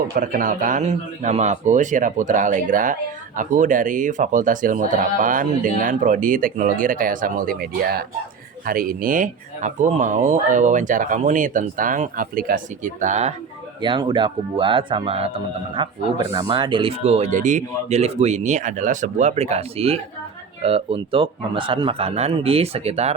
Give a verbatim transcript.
Perkenalkan, nama aku Syira Putra Alegra. Aku dari Fakultas Ilmu Terapan dengan Prodi Teknologi Rekayasa Multimedia. Hari ini aku mau uh, wawancara kamu nih tentang aplikasi kita yang udah aku buat sama teman-teman aku bernama Delivego. Jadi Delivego ini adalah sebuah aplikasi uh, untuk memesan makanan di sekitar